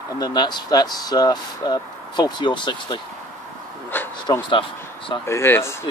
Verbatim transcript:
and then that's that's uh, uh, forty or sixty. Strong stuff. So, it is. Uh,